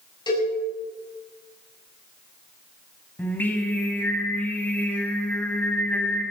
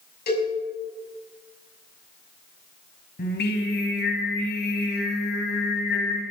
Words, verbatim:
(no speech)